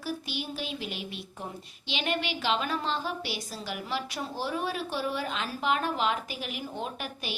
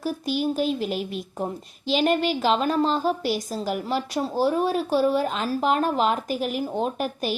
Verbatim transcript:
தீங்கை விளைவிக்கும். எனவே கவனமாக பேசுங்கள் மற்றும் ஒருவருக்கொருவர் அன்பான வார்த்தைகளின் ஓட்டத்தை